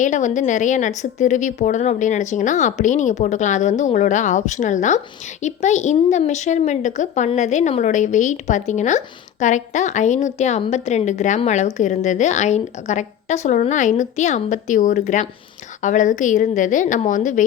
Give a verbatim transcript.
மேலே வந்து நிறைய நட்ஸு திருவி போடணும் அப்படின்னு நினச்சிங்கன்னா அப்படியே நீங்கள் போட்டுக்கலாம். அது வந்து உங்களோட ஆப்ஷனல் தான். இப்போ இந்த மெஷர்மெண்ட்டுக்கு பண்ணதே நம்மளுடைய வெயிட் பார்த்திங்கன்னா கரெக்டாக ஐநூற்றி ஐம்பத்தி ரெண்டு கிராம் அளவுக்கு இருந்தது. ஐ கரெக்டாக சொல்லணும்னா ஐநூற்றி ஐம்பத்தி ஒரு கிராம் அவ்வளவுக்கு இருந்தது. நம்ம வந்து வெயிட்